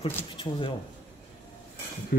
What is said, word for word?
불빛 비춰보세요. 그